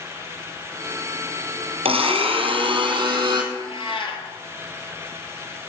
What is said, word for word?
(no speech)